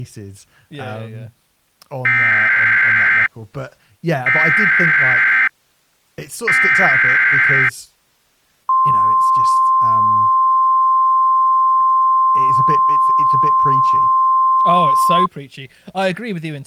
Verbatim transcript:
pieces yeah, um, yeah. on, uh, on on that record. But yeah, but I did think like it sort of sticks out a bit because you know it's just um, it's a bit it's it's a bit preachy. Oh, it's so preachy. I agree with you.